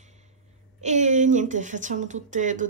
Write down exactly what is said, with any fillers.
E niente, facciamo tutte